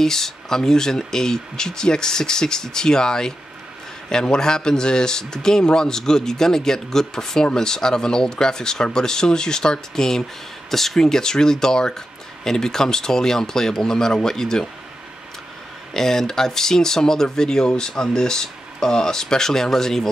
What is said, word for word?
I'm using a G T X six sixty Ti, and what happens is the game runs good. You're gonna get good performance out of an old graphics card, but as soon as you start the game, the screen gets really dark and it becomes totally unplayable no matter what you do. And I've seen some other videos on this, uh, especially on Resident Evil